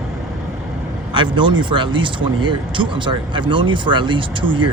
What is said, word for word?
I've known you for at least twenty years. Two, I'm sorry, I've known you for at least two years.